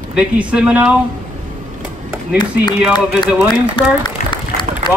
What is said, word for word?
Vicki Simoneau, new C E O of Visit Williamsburg.